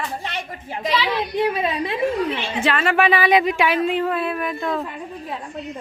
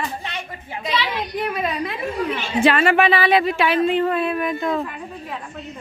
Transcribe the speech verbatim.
जाना बना ले, अभी टाइम नहीं हुआ है मैं तो।